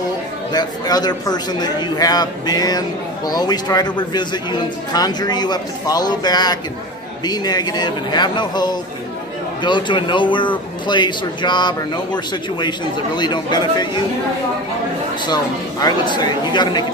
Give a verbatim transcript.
That other person that you have been will always try to revisit you and conjure you up to follow back and be negative and have no hope and go to a nowhere place or job or nowhere situations that really don't benefit you. So I would say you got to make a